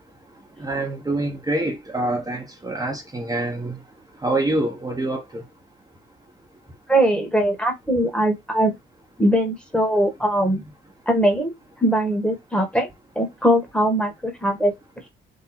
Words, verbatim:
I'm doing great. Uh, thanks for asking. And how are you? What are you up to? Great, great. Actually, I've I've been so um amazed by this topic. It's called how micro habits